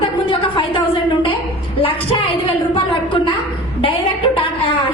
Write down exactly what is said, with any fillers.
ముందు ఒక five thousand ఉండే లక్ష ఐదు వేల రూపాయలు పట్టుకున్నా డైరెక్ట్